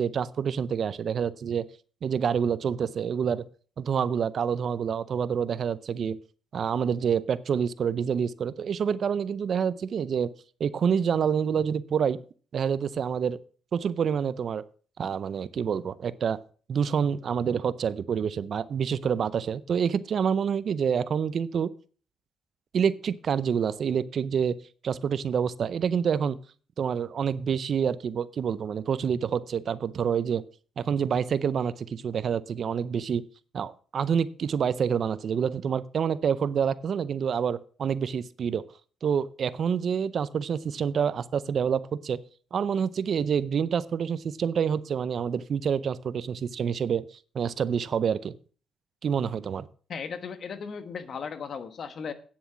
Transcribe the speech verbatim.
Transportation থেকে আসে, দেখা যাচ্ছে যে এই যে গাড়িগুলো চলতেছে এগুলার ধোঁয়াগুলা, কালো ধোঁয়াগুলা, অথবা ধরো দেখা যাচ্ছে কি আমাদের যে পেট্রোল ইউজ করে, ডিজেল ইউজ করে, তো এইসবের কারণে কিন্তু দেখা যাচ্ছে কি যে এই খনিজ জ্বালানিগুলো যদি পোড়াই, দেখা যাইতেছে আমাদের প্রচুর পরিমাণে তোমার আহ মানে কি বলবো একটা দূষণ আমাদের হচ্ছে আর কি পরিবেশের, বিশেষ করে বাতাসের। তো এক্ষেত্রে আমার মনে হয় কি যে এখন কিন্তু ইলেকট্রিক কার যেগুলো আছে, ইলেকট্রিক যে ট্রান্সপোর্টেশন ব্যবস্থা, এটা কিন্তু এখন তোমার অনেক বেশি আর কি কি বলবো মানে প্রচলিত হচ্ছে। তারপর ধরো এই যে এখন যে বাইসাইকেল বানাচ্ছে কিছু, দেখা যাচ্ছে কি অনেক বেশি আহ, আধুনিক কিছু বাইসাইকেল বানাচ্ছে যেগুলোতে তোমার তেমন একটা এফোর্ট দেওয়া লাগতেছে না, কিন্তু আবার অনেক বেশি স্পিডও। তো এখন যে ট্রান্সপোর্টেশন সিস্টেমটা আস্তে আস্তে ডেভেলপ হচ্ছে, আমার মনে হচ্ছে কি এই যে গ্রিন ট্রান্সপোর্টেশন সিস্টেমটাই হচ্ছে মানে আমাদের ফিউচারের ট্রান্সপোর্টেশন সিস্টেম হিসেবে মানে এস্টাবলিশ হবে আর কি। কি মনে হয় তোমার? হ্যাঁ, এটা তুমি এটা তুমি বেশ ভালো একটা কথা বলছো আসলে।